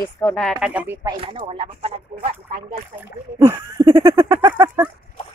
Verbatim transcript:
Ko na kagabi pa, ano, wala mo pa nagkuha, natanggal sa inyo.